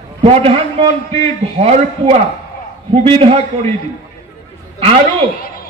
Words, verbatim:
প্ৰধানমন্ত্ৰীৰ ঘৰ পোৱা সুবিধা কৰি দি আৰু